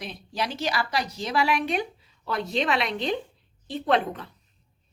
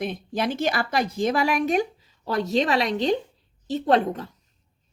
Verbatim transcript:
सकते हैं, यानी कि आपका ये वाला एंगल और ये वाला एंगल इक्वल होगा।